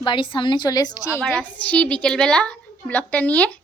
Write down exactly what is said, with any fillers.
বাড়ির সামনে চলে এসেছি, আবার আসছি বিকেলবেলা ব্লগটা নিয়ে।